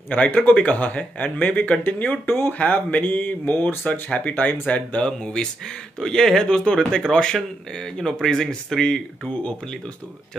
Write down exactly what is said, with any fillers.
Writer को भी कहा है, and may we continue to have many more such happy times at the movies. तो ये है दोस्तों Hrithik Roshan you know praising स्त्री टू ओपनली दोस्तों।